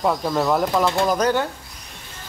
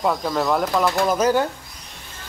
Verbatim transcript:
Para que me vale para la voladera.